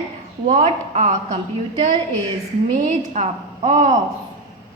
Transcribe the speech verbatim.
what a computer is made up of.